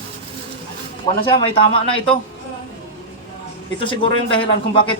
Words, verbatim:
Ano siya, may tama na ito. Ito siguro yung dahilan kung bakit